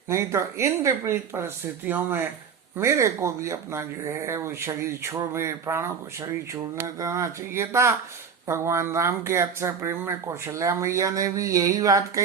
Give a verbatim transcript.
नहीं तो इन विपरीत परिस्थितियों में मेरे को भी अपना जो है वो शरीर छोड़, मेरे प्राणों को शरीर छोड़ने देना चाहिए था। भगवान राम के अतिशय प्रेम में कौशल्या मैया ने भी यही बात कही।